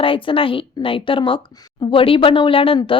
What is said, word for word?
करायचं नाही, नाहीतर मग वडी बनवल्यानंतर